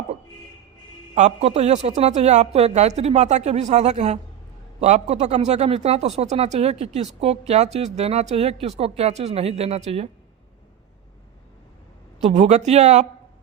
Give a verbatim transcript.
आपको तो ये सोचना चाहिए, आप तो एक गायत्री माता के भी साधक हैं, तो आपको तो कम से कम इतना तो सोचना चाहिए कि किसको क्या चीज़ देना चाहिए, किसको क्या चीज़ नहीं देना चाहिए। तो भुगतिए आप